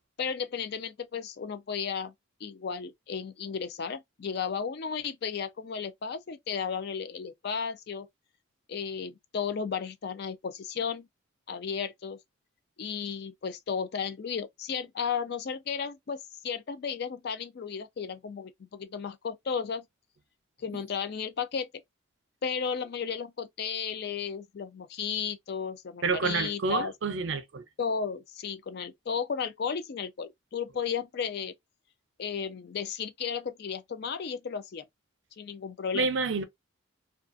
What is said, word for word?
pero independientemente, pues uno podía igual en ingresar, llegaba uno y pedía como el espacio y te daban el, el espacio, eh, todos los bares estaban a disposición, abiertos, y pues todo estaba incluido. Cier- a no ser que eran, pues ciertas bebidas no estaban incluidas, que eran como un poquito más costosas, que no entraban en el paquete, pero la mayoría de los cócteles, los mojitos, las ¿Pero con alcohol margaritas, o sin alcohol? todo, sí, con al, todo con alcohol y sin alcohol. Tú podías pre- eh, decir qué era lo que te querías tomar y ellos te lo hacían, sin ningún Me problema. imagino.